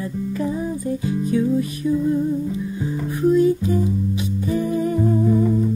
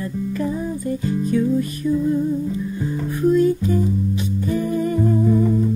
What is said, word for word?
風ヒューヒュー吹いてきて